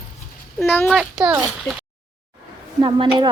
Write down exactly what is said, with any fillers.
ನಂಗೊತ್ತು ನಮ್ಮನೆಯವರು